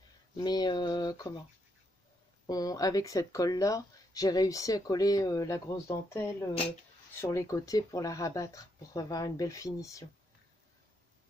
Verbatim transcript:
Mais euh, comment on, avec cette colle-là, j'ai réussi à coller euh, la grosse dentelle euh, sur les côtés pour la rabattre, pour avoir une belle finition.